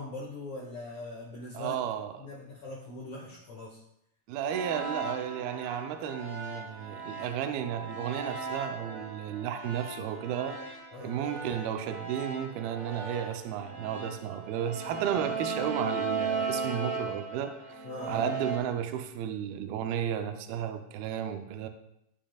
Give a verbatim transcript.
برضه والّا بالنسبة لك آه. إنها بتدخّلك في mood وِحِش وخلاص؟ لأ هي لأ يعني عامةً الأغاني ن الأغنية نفسها أو ال اللحن نفسه أو كده آه. ممكن لو شدّني ممكن إن أنا إيه أسمع يعني أقعد أسمع وكده، بس حتى أنا ما باركّزش أوي مع ال اسم المطرب أو كده، على آه. قد ما أنا باشوف ال الأغنية نفسها والكلام وكده.